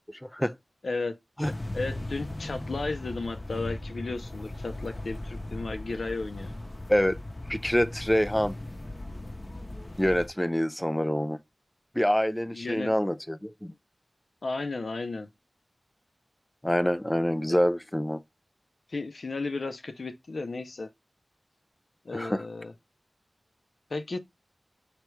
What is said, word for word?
Evet. Evet, dün Çatlak'ı izledim hatta, belki biliyorsundur. Çatlak diye bir Türk filmi var. Giray oynuyor. Evet. Fikret Reyhan yönetmeniydi sanırım onu. Bir ailenin şeyini Yönet... anlatıyor değil mi? Aynen aynen. Aynen aynen, güzel bir film o. Fi- finali biraz kötü bitti de neyse. Ee, peki